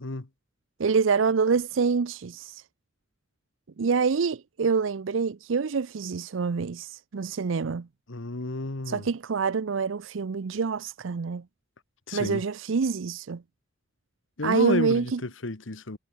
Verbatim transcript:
Hum. Eles eram adolescentes. E aí eu lembrei que eu já fiz isso uma vez no cinema. Só Hum. que, claro, não era um filme de Oscar, né? Mas eu Sim. já fiz isso. Eu Aí não eu lembro meio de que ter feito isso.